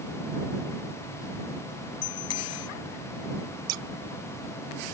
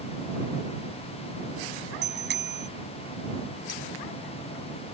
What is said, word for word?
(no speech)